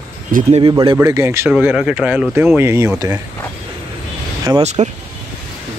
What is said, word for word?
जितने भी बड़े बड़े गैंगस्टर वगैरह के ट्रायल होते हैं वो यहीं होते हैं, है भास्कर।